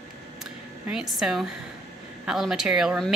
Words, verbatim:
All right, so that little material remains.